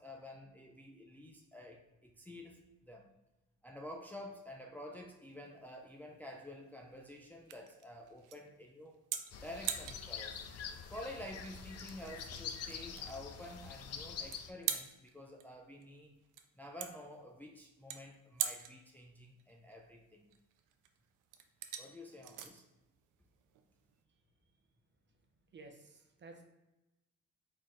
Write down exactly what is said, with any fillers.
uh, when we least uh, exceed them. And workshops and uh, projects, even uh, even casual conversation that's uh, open a new directions for us. College life is teaching us to stay uh, open and new experiments because uh, we need never know which moment might be changing in everything. What do you say on this? Yes, that's